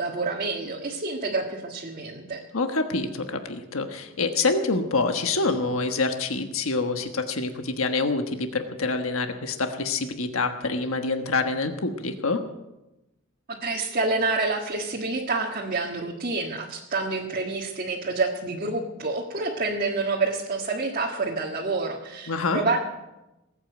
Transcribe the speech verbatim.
lavora meglio e si integra più facilmente. Ho capito, ho capito. E senti un po', ci sono esercizi o situazioni quotidiane utili per poter allenare questa flessibilità prima di entrare nel pubblico? Potresti allenare la flessibilità cambiando routine, accettando imprevisti nei progetti di gruppo oppure prendendo nuove responsabilità fuori dal lavoro. Ah. Provare